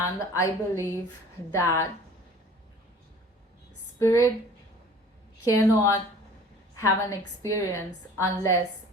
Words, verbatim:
And I believe that spirit cannot have an experience unless